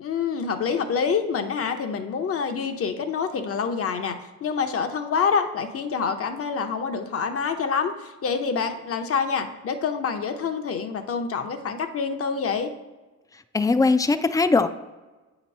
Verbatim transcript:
Ừm, hợp lý, hợp lý. Mình á hả, thì mình muốn, ơ, duy trì kết nối thiệt là lâu dài nè, nhưng mà sợ thân quá đó, lại khiến cho họ cảm thấy là hông có được thoải mái cho lắm. Vậy thì bạn làm sao nha, để cân bằng giữa thân thiện và tôn trọng cái khoảng cách riêng tư vậy? Bạn hãy quan sát cái thái độ